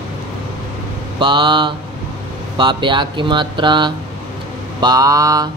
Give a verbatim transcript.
पा, पा पे आ की मात्रा, पा।